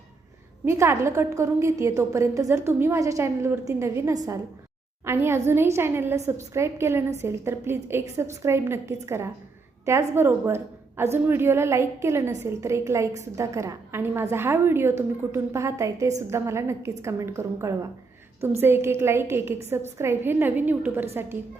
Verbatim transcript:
मी कारलं cut करून घेते तोपर्यंत जर तुम्ही माझ्या चॅनलवरती नवीन असाल आणि अजूनही चॅनलला सबस्क्राईब केलं नसेल तर प्लीज एक सबस्क्राईब नक्कीच करा। त्याचबरोबर अजून व्हिडिओला लाईक केलं नसेल तर एक लाईकसुद्धा करा आणि माझा हा व्हिडिओ तुम्ही कुठून पाहताय ते सुद्धा मला नक्कीच कमेंट करून कळवा। तुमचं एक एक लाईक एक एक सबस्क्राईब हे नवीन यूट्यूबरसाठी